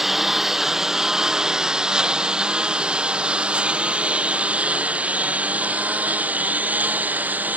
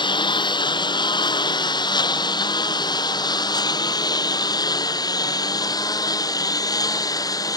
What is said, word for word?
(no speech)